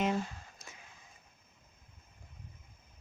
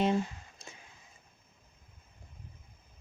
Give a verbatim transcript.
Ayan.